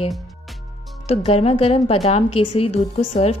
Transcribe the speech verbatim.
तो गर्मा गर्म बादाम केसरी दूध को सर्व